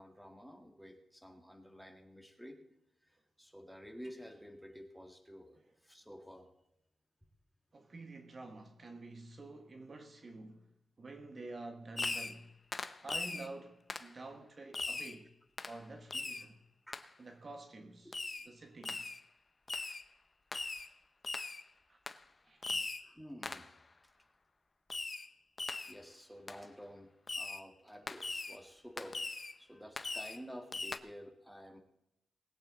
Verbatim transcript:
drama with some underlining mystery. So the reviews has been pretty positive so far. A period drama can be so immersive when they are done well. I loved Downton Abbey for that reason. The costumes, the settings, Hmm. Yes, so downtown uh, Abbey was superb. So that's kind of detail I'm